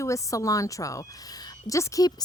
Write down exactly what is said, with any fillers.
with cilantro. Just keep